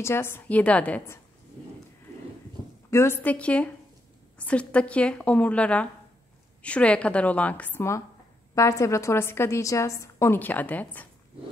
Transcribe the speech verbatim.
yedi adet. Göğüsteki, sırttaki omurlara, şuraya kadar olan kısma vertebra thoracica diyeceğiz. on iki adet.